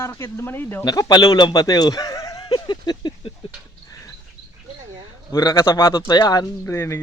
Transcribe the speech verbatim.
Rakit naman ido. Nakapalo lang pati oh. Mura ka sapatot pa yan.